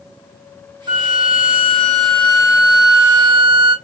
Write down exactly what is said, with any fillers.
(no speech)